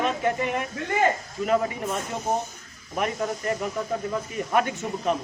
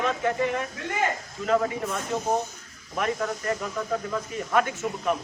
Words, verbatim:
कहते हैं चुनावटी निवासियों को हमारी तरफ से गणतंत्र दिवस की हार्दिक शुभकामनाएं।